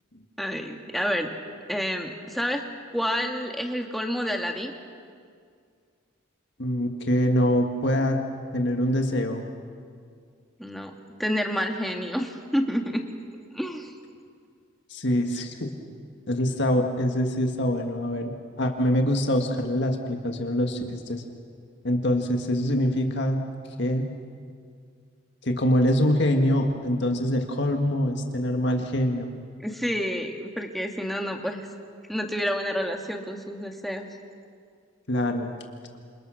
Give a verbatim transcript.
Ay, a ver, em, ¿sabes cuál es el colmo de Aladín? Mm, que no pueda tener un deseo. No, tener mal genio. Sí, sí. Ese está, bu- ese sí está bueno. A ver, a mí me gusta buscarle la explicación a los chistes. Entonces, eso significa que, que como él es un genio, entonces el colmo es tener mal genio. Sí, porque si no, no, pues no tuviera buena relación con sus deseos. Claro.